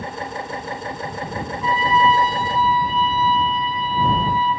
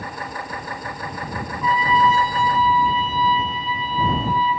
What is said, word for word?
(no speech)